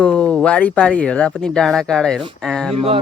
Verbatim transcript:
वारिपारि हेर्दा पनि डाँडा काँडा हेरौँ।